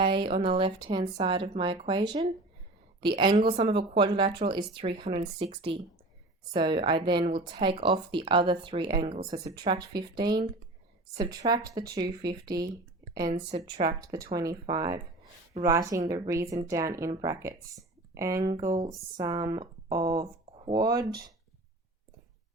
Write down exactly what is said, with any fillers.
on the left-hand side of my equation. The angle sum of a quadrilateral is three hundred sixty. So I then will take off the other three angles. So subtract fifteen, subtract the two hundred fifty, and subtract the twenty-five, writing the reason down in brackets. Angle sum of quad